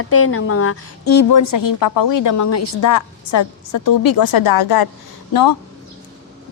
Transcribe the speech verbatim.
ng mga ibon sa himpapawid, ang mga isda sa, sa tubig o sa dagat, no?